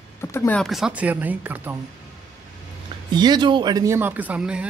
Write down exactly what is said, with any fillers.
तब तक मैं आपके साथ शेयर नहीं करता हूँ। ये जो एडेनियम आपके सामने है